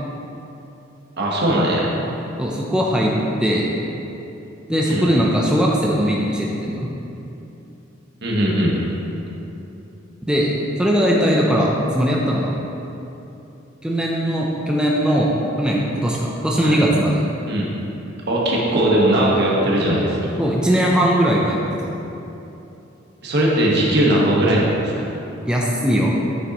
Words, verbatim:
あ、そうなんや。そう、そこ入って、で、そこでなんか小学生と勉強してってんな。うんうんうん。で、それが大体だから、つまりやったかな。去年の、去年の、去年、今年か。今年のにがつまで。うん。あ、結構でも長くやってるじゃないですか。そう、いちねんはんぐらいはやってた。それって時給何本ぐらいなんですか？安いよ。